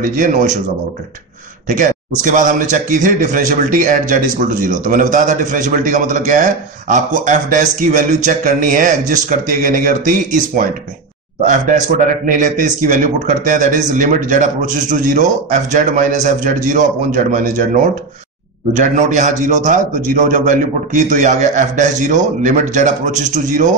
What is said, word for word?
लीजिए, no issues about it, ठीक है। उसके बाद हमने चेक की थी differentiability eight Z equal to zero. तो मैंने बताया था डिफरेंशियबिलिटी का मतलब क्या है, आपको एफ डैश की वैल्यू चेक करनी है, एग्जिस्ट करती है कि नहीं करती इस पॉइंट पे। तो एफ डैश को डायरेक्ट नहीं लेते, इसकी वैल्यू पुट करते हैं, that is limit Z approaches to zero F Z minus F Z zero upon Z minus Z note. तो जेड नोट यहाँ जीरो था, तो जीरो जब वैल्यू पुट की तो ये आ गया F dash zero, limit Z approaches to zero